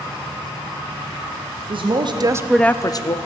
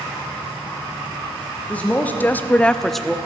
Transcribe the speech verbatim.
His most desperate efforts were